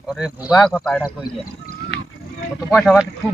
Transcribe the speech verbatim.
ওরে বুগা কথা এটা কই যায় কত পয়সা পাতি খুব